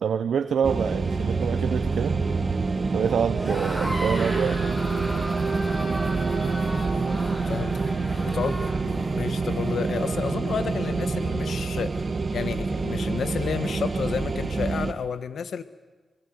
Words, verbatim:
لما كبرت بقى وبقى يعني كبرت بقى كبرت كده، بقيت أقعد أتفرج. بتقعد ماشي. طب هي اصلا اظن وقتك ان الناس اللي مش يعني مش الناس اللي هي مش شاطره زي ما كانت شائعه، لا هو الناس اللي